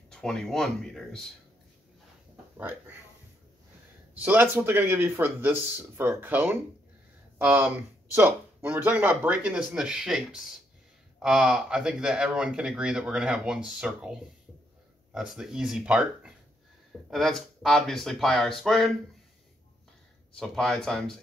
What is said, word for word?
twenty-one meters. Right. So that's what they're going to give you for this, for a cone. Um, so when we're talking about breaking this into shapes, uh, I think that everyone can agree that we're going to have one circle. That's the easy part. And that's obviously pi r squared. So pi times